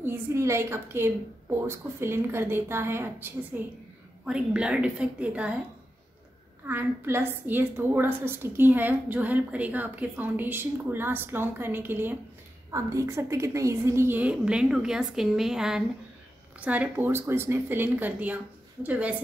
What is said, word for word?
Easily like आपके pores को fill in कर देता है अच्छे से और एक ब्लर्ड इफेक्ट देता है। एंड प्लस ये थोड़ा सा स्टिकी है जो हेल्प करेगा आपके फाउंडेशन को लास्ट लॉन्ग करने के लिए। आप देख सकते हैं कितना इजीली ये ब्लेंड हो गया स्किन में एंड सारे पोर्स को इसने फिल इन कर दिया। मुझे वैसे